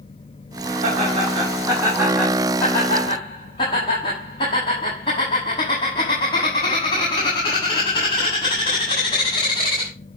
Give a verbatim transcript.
(no speech)